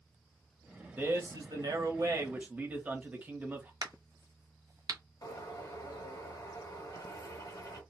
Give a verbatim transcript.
This is the narrow way which leadeth unto the kingdom of